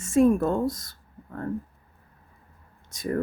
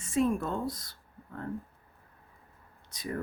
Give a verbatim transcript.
singles, one, two,